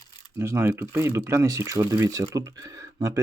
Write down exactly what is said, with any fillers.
не знаю, тупий, дупляний січу. Дивіться, тут написано